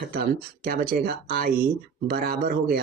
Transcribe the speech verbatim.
खत्म, क्या बचेगा, आई बराबर हो गया